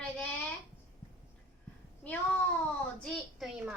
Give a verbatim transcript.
これで名字と言います。